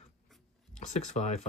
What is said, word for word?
six five